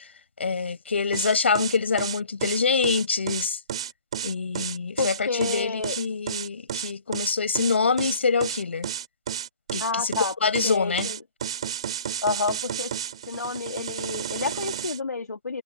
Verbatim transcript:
É, que eles achavam que eles eram muito inteligentes. E foi a partir porque... dele que, que começou esse nome serial killer. Que, ah, que se tá, popularizou, porque... né? Aham, uhum, porque esse nome, ele, ele é conhecido mesmo por isso.